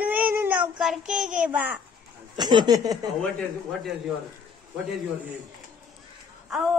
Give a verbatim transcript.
ಏನು ನಾವು ಕರ್ಕೆಗೆ ಬಾ. What is what is your what is your name?